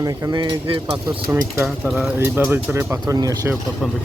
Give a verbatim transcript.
এখানে যে পাথর শ্রমিকরা তারা এইভাবে করে পাথর নিয়ে এসে